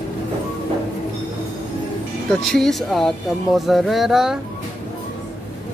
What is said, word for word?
The cheese, uh, the mozzarella